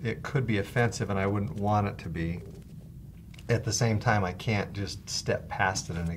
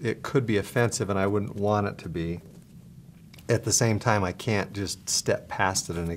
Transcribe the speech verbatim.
it could be offensive and I wouldn't want it to be. At the same time, I can't just step past it and